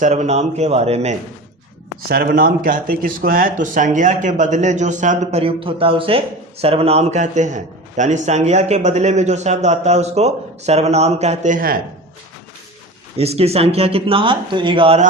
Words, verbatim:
सर्वनाम के बारे में। सर्वनाम कहते किसको हैं? तो संज्ञा के बदले जो शब्द प्रयुक्त होता है उसे सर्वनाम कहते हैं। यानी संज्ञा के बदले में जो शब्द आता है उसको सर्वनाम कहते हैं। इसकी संख्या कितना है? तो ग्यारह